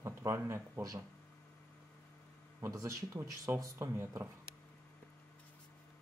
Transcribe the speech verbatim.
Натуральная кожа. Водозащита у часов сто метров.